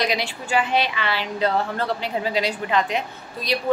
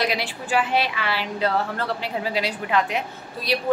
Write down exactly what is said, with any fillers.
गणेश पूजा है and uh, हम लोग अपने घर में गणेश बिठाते हैं, तो ये